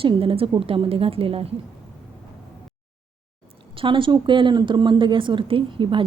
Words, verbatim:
शेंगदाण्याचा कूट त्यामध्ये घातलेला आहे. छान अशी उकळी आल्यानंतर मंद गॅसवरती ही भाजी